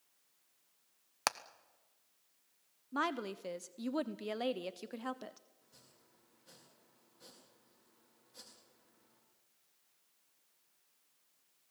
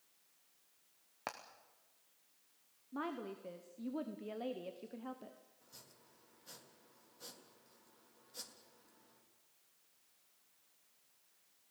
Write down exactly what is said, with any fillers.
My belief is you wouldn't be a lady if you could help it.